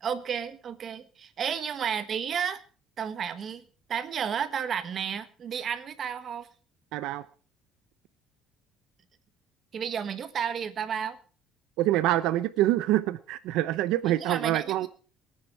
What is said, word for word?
Ok, ok. Ê nhưng mà tí á, tầm khoảng tám giờ á tao rảnh nè, đi ăn với tao không? Ai bao? Thì bây giờ mày giúp tao đi rồi tao bao. Ủa thì mày bao tao mới giúp chứ. Để tao giúp mày Nhưng mà xong mày mày đã lại cũng giúp, không.